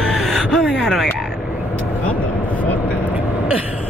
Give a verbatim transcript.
Oh my god, oh my god. Calm the fuck down.